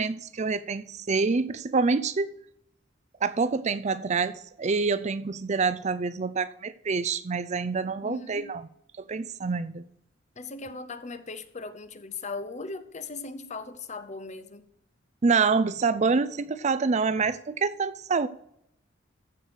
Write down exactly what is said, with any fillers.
momentos que eu repensei, principalmente há pouco tempo atrás, e eu tenho considerado talvez voltar a comer peixe, mas ainda não voltei, não. Tô pensando ainda. Mas você quer voltar a comer peixe por algum motivo de saúde ou porque você sente falta do sabor mesmo? Não, do sabor eu não sinto falta, não. É mais por questão de saúde.